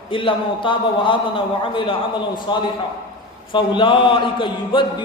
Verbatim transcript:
إلا من تاب وآمن وعمل عملا صالحا فأولئك يبدل